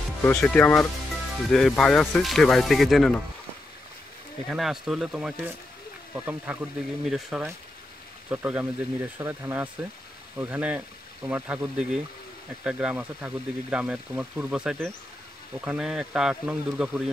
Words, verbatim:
তো সেটি আমার যে ভাই আছে সে ভাই থেকে জেনে নাও। এখানে আসতে হলে তোমাকে প্রথম ঠাকুরদিঘি মিরেশ্বরায়, চট্টগ্রামে যে মিরেশ্বরায় থানা আছে ওখানে তোমার ঠাকুরদিঘি একটা গ্রাম আছে, ঠাকুরদিঘি গ্রামের তোমার পূর্ব সাইডে ওখানে একটা আট নং দুর্গাপুর